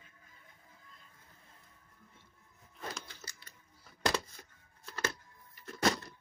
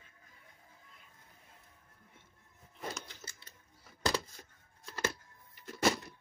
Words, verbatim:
(no speech)